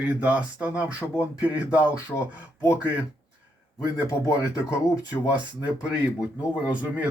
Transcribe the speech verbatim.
передасть нам, щоб він передав, що поки ви не поборете корупцію, вас не приймуть. Ну, ви розумієте.